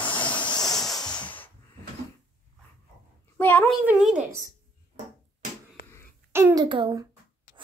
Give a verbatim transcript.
Wait, I don't even need this. Indigo.